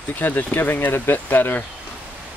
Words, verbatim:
because it's giving it a bit better